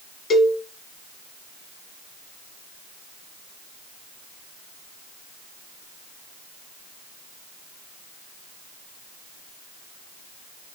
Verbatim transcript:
(no speech)